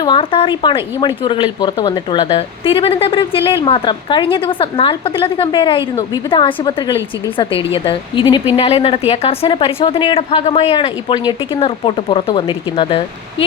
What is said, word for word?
വാർത്താ അറിയിപ്പാണ് ഈ മണിക്കൂറുകളിൽ പുറത്തു വന്നിട്ടുള്ളത്. തിരുവനന്തപുരം ജില്ലയിൽ മാത്രം കഴിഞ്ഞ ദിവസം നാൽപ്പതിലധികം പേരായിരുന്നു വിവിധ ആശുപത്രികളിൽ ചികിത്സ തേടിയത്. ഇതിന് പിന്നാലെ നടത്തിയ കർശന പരിശോധനയുടെ ഭാഗമായാണ് ഇപ്പോൾ ഞെട്ടിക്കുന്ന റിപ്പോർട്ട് പുറത്തു വന്നിരിക്കുന്നത്.